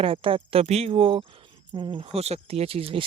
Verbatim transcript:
रहता है तभी वो हो सकती है चीज़ें।